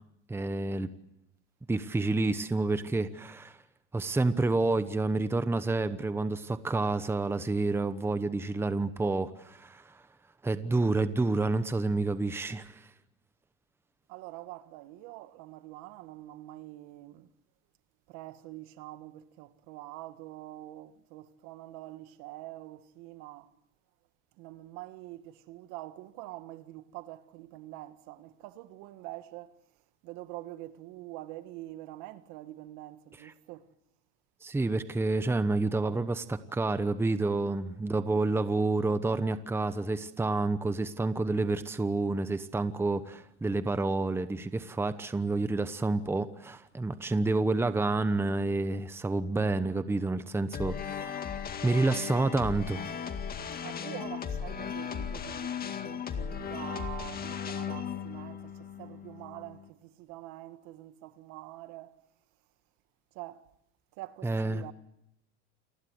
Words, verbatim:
È il- difficilissimo perché ho sempre voglia, mi ritorna sempre quando sto a casa la sera, ho voglia di chillare un po'. È dura, è dura, non so se mi capisci. Allora, guarda, io la marijuana non l'ho mai preso, diciamo, perché ho provato, soprattutto quando andavo al liceo, così, ma non mi è mai piaciuta o comunque non ho mai sviluppato, ecco, dipendenza. Nel caso tuo, invece, vedo proprio che tu avevi veramente la dipendenza, giusto? Sì, perché cioè, mi aiutava proprio a staccare, capito? Dopo il lavoro, torni a casa, sei stanco, sei stanco delle persone, sei stanco delle parole, dici che faccio? Mi voglio rilassare un po'. E mi accendevo quella canna e stavo bene, capito? Nel senso, mi rilassava tanto. Ma tu ora c'hai dei dispositivi che ti aiuta con l'astinenza, cioè stai proprio male anche fisicamente, senza fumare, cioè sei a questo Eh, livello.